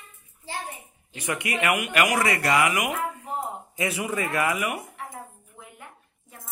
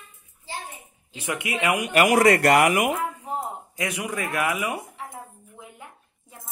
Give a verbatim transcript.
Isso aqui é um, é um regalo. É um regalo.